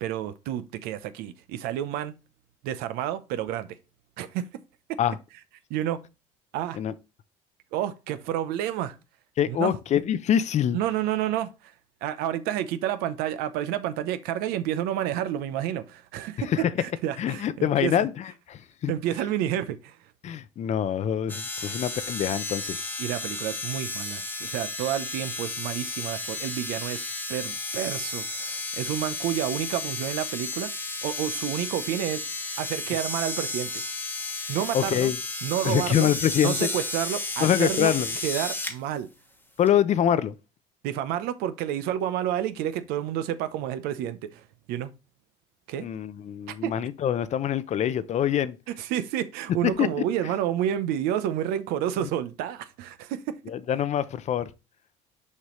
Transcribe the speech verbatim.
pero tú te quedas aquí. Y sale un man desarmado, pero grande. Ah, Y uno, que ah, no. oh, qué problema. Qué, oh, No, qué difícil. no, no, no, no, no. A- ahorita se quita la pantalla, aparece una pantalla de carga y empieza uno a manejarlo, me imagino. Ya, ¿Te empieza, imaginas? empieza el mini jefe. No, eso es una pendeja entonces. Y la película es muy mala. O sea, todo el tiempo es malísima. El villano es perverso. Es un man cuya única función en la película, o, o su único fin es hacer quedar mal al presidente. No Ok. matarlo, no ¿Quién robarlo, el no presidente? secuestrarlo, No hacerlo secuestrarlo. quedar mal. Solo difamarlo. Difamarlo porque le hizo algo malo a él y quiere que todo el mundo sepa cómo es el presidente. ¿Y uno? ¿Qué? Mm, manito, no estamos en el colegio, todo bien. Sí, sí. Uno como, uy, hermano, muy envidioso, muy rencoroso, soltá. Ya, ya no más, por favor.